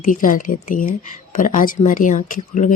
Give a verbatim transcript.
कर लेती हैं, पर आज हमारी आंखें खुल गई।